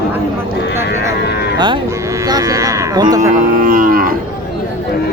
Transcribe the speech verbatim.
হ্যাঁ পঞ্চাশ টাকা